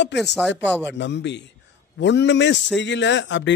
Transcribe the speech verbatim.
பேர் சாய்பாவை நம்பி ஒண்ணுமே செய்யல அப்படி